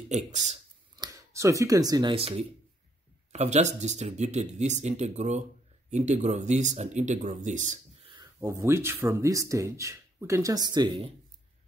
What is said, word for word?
x. So if you can see nicely, I've just distributed this integral, integral of this, and integral of this, of which from this stage, we can just say